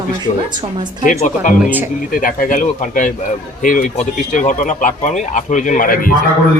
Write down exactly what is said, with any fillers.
ছ মাস ধরে গতকাল নতুন দিল্লিতে দেখা গেল ওখানটায় ফের ওই পদপিষ্টের ঘটনা প্ল্যাটফর্মে আঠারো জন মারা গিয়েছে।